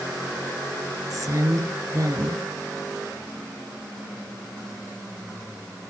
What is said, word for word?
send them